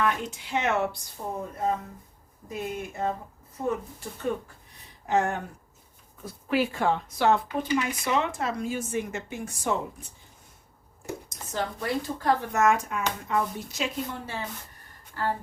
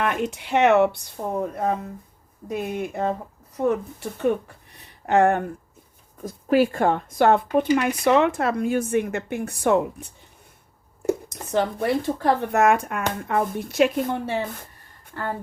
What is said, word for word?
uh, it helps for um, the uh, food to cook um, quicker. So I've put my salt. I'm using the pink salt. So I'm going to cover that, and I'll be checking on them and